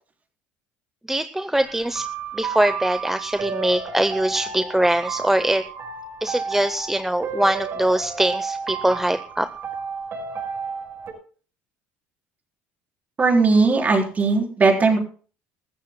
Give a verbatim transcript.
Do you think routines before bed actually make a huge difference, or it is it just, you know, one of those things people hype up? For me, I think bedtime